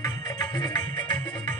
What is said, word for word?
(no speech)